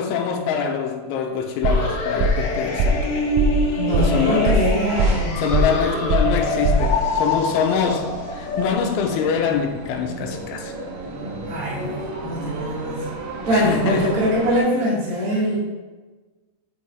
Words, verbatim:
somos para los, los, los chilangos, para la gente exacta. Los sonoras, sonoras no, no, no existe. Somos, somos, no nos consideran mexicanos casi casi. Ay, bueno, yo creo que por la influencia del